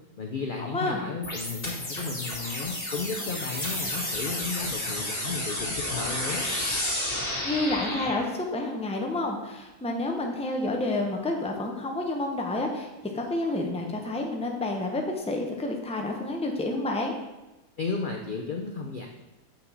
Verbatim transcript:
và ghi lại những cái tình hình sức khỏe của mình hàng ngày cũng giúp cho bạn là bác sĩ đánh giá được hiệu quả nhiều triệu chứng trên đời nữa. Ghi lại thay đổi sức khỏe hàng ngày đúng không? Mà nếu mình theo dõi đều mà kết quả vẫn không có như mong đợi á, thì có cái dấu hiệu nào cho thấy mình nên bàn lại với bác sĩ về cái việc thay đổi phương án điều trị không bạn? Nếu mà triệu chứng không giảm